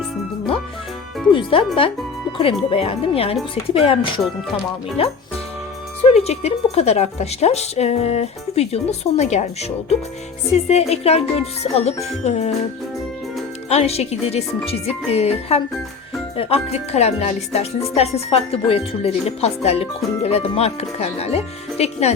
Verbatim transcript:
bununla. Bu yüzden ben bu kremi de beğendim. Yani bu seti beğenmiş oldum tamamıyla. Söyleyeceklerim bu kadar arkadaşlar. Ee, bu videonun da sonuna gelmiş olduk. Siz de ekran görüntüsü alıp e, aynı şekilde resim çizip e, hem e, akrilik kalemlerle isterseniz, isterseniz farklı boya türleriyle, pastelle, kuruyla ya da marker kalemlerle renklendirin.